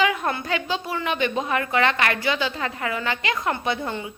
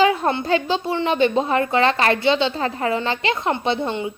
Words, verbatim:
সম্ভাব্যপূৰ্ণ ব্যৱহাৰ কৰা কাৰ্য তথা ধাৰণাকে সম্পদ সংৰক্ষণ